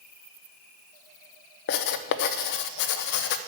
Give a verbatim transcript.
(no speech)